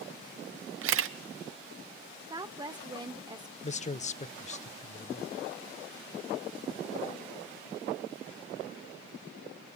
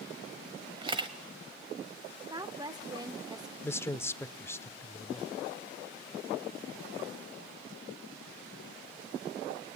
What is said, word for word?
Southwest wind is... Mister Inspector Stephen.